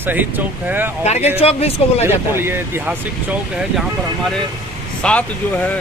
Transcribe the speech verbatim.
शहीद चौक है और कारगिल चौक भी इसको बोला जाता है। ये ऐतिहासिक चौक है जहाँ पर हमारे सात जो है